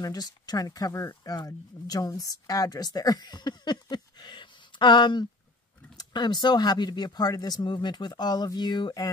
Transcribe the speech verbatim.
I'm just trying to cover uh, Joan's address there. um, I'm so happy to be a part of this movement with all of you. And